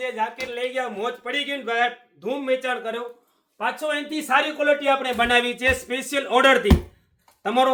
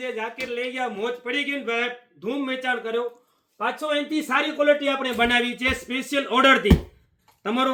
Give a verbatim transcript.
Jacket લઈ ગયા, મોજ પડી ગઈ ને ધૂમ વેચાણ કર્યો. પાછો એનથી સારી ક્વોલિટી આપણે બનાવી છે સ્પેશિયલ ઓર્ડરથી. તમારો